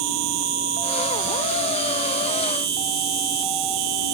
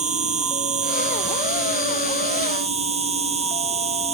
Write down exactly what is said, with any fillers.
(no speech)